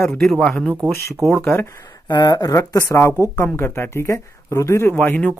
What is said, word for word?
रुधिर वाहिनियों को सिकोड़कर रक्तस्राव को कम करता है। ठीक है, रुधिर वाहिनियों